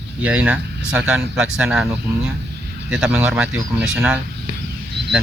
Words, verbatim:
ya ini asalkan pelaksanaan hukumnya tetap menghormati hukum nasional